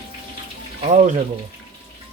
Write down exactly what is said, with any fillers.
아우 잘 먹어.